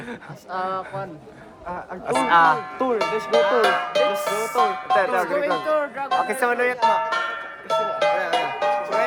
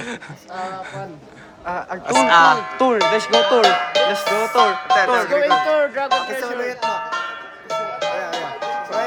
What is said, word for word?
Ah, pan. Ah, As ah. Tour. Let's go tour. Let's go tour. Ito, ito, agree ko. Okay, sa maluyot mo. Yeah, yeah.